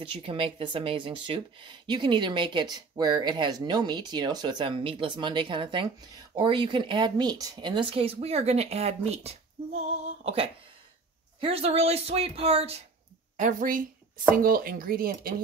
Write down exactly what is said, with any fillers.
that you can make this amazing soup. You can either make it where it has no meat, you know, so it's a meatless Monday kind of thing, or you can add meat. In this case, we are going to add meat. Okay, here's the really sweet part. Every single ingredient in here